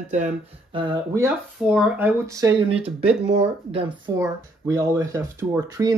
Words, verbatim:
Um, uh, we have four. I would say you need a bit more than four. We always have two or three in